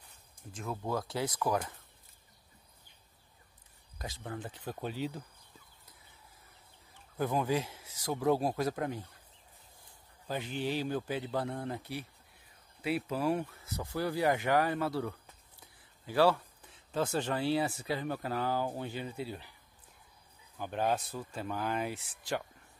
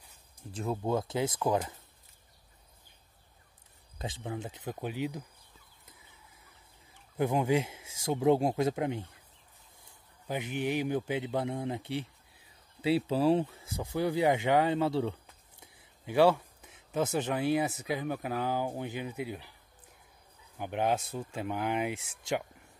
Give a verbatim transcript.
E derrubou aqui a escora. O cacho de banana daqui foi colhido. Depois vamos ver se sobrou alguma coisa para mim. Pagiei o meu pé de banana aqui. Tempão, só foi eu viajar e madurou. Legal? Dá o seu joinha, se inscreve no meu canal, O Engenheiro do Interior. Um abraço, até mais, tchau!